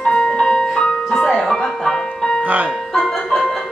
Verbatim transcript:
実際分かった？はい。